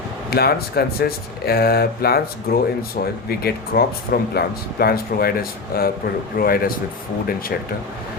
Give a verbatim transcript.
Plants consist. Uh, plants grow in soil. We get crops from plants. Plants provide us uh, pro- provide us with food and shelter.